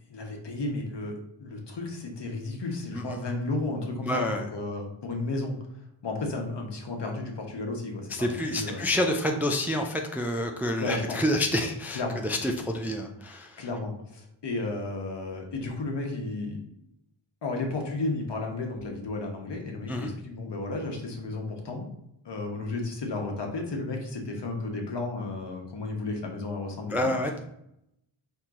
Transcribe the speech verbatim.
Il avait payé, mais le le truc, c'était ridicule, c'est je crois vingt mille euros, un truc comme Ouais, ça, donc ouais. heu, pour une maison. Bon après c'est un un petit coin perdu du Portugal aussi quoi, c'est pas C'était non plus plus, c'était heu plus cher de frais de dossier en fait que que la Clairement, que d'acheter que clairement. d'acheter le produit, heu Clairement et heu et du coup le mec il alors il est portugais, mais il parle anglais, donc la vidéo elle est en anglais et le mec Mmh il lui mh. explique: «Bon ben voilà, j'ai acheté cette maison pour tant, heu, mon objectif c'est de la retaper». Tu sais le mec il s'était fait un peu des plans, heu, comment il voulait que la maison elle ressemble et Ouais, tout. ouais, ouais.